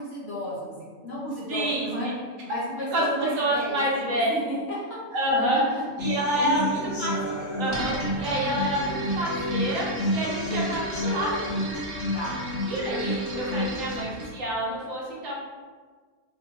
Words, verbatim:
os idosos, assim, não os idosos, Sim, mas sim. mas com Com pessoas as mais pessoas mais velhas, velhas. assim. Aham. E ela era muito Isso, parce aham. E aí ela era muito parceira, e a gente ia pra todo lado junto. Tá. E aí, eu falei pra minha mãe que se ela não fosse, então